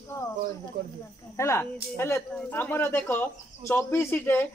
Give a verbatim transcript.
है हेले आमर देख चौबीस